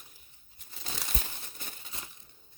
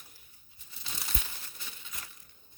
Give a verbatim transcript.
(no speech)